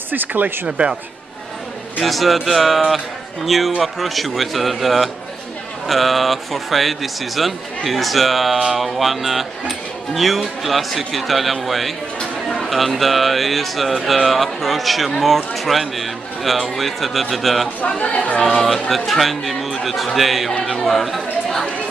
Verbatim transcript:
What's this collection about? Is uh, the new approach with uh, the uh, forfait this season. Is uh, one uh, new classic Italian way, and uh, is uh, the approach more trendy uh, with the, the, the, uh, the trendy mood today on the world.